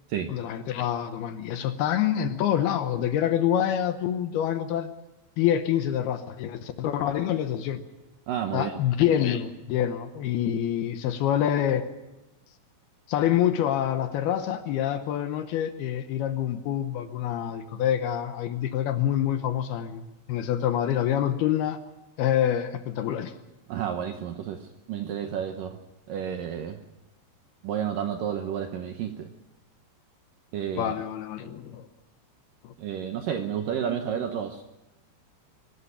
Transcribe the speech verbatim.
donde Sí, la gente va a tomar. Y eso están en todos lados, donde quiera que tú vayas, tú te vas a encontrar diez, quince terrazas. Y en el centro de Camarino es la excepción. ah, muy bien. Está lleno, lleno. Y se suele salir mucho a las terrazas y ya después de noche eh, ir a algún pub, alguna discoteca. Hay discotecas muy, muy famosas en, en el centro de Madrid. La vida nocturna es espectacular. Ajá, buenísimo, entonces me interesa eso. Eh, voy anotando todos los lugares que me dijiste. Eh, Vale, vale, vale. eh, no sé, me gustaría también saber otros,